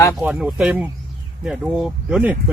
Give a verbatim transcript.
ก่อนหนูเต็มเนี่ยดูเดี๋ยวนี่